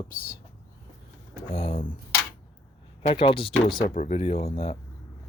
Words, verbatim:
Um, in fact, I'll just do a separate video on that.